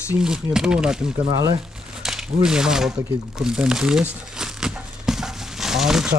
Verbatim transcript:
Singów nie było na tym kanale. Ogólnie mało takiego kontentu jest. Ale